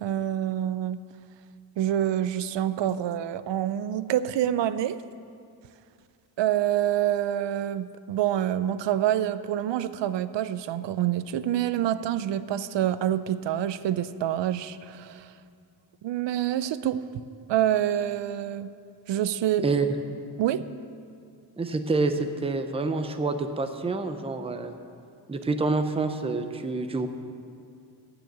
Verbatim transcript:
Euh, je, je suis encore euh, en quatrième année. Euh, bon, euh, mon travail, pour le moment, je travaille pas, je suis encore en études, mais le matin, je les passe euh, à l'hôpital, je fais des stages, mais c'est tout. Euh, je suis... Et Oui? c'était, c'était vraiment un choix de passion, genre, euh, depuis ton enfance, euh, tu, tu